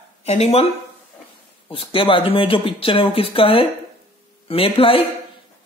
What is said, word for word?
Animal. उसके बाजू में जो पिक्चर है वो किसका है, मे फ्लाई।